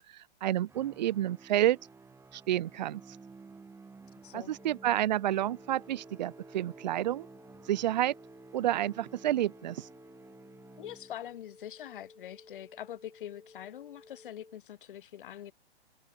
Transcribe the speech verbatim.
einem unebenen Feld stehen kannst. Was So. ist dir bei einer Ballonfahrt wichtiger? Bequeme Kleidung, Sicherheit oder einfach das Erlebnis? Mir ist vor allem die Sicherheit wichtig, aber bequeme Kleidung macht das Erlebnis natürlich viel angenehmer.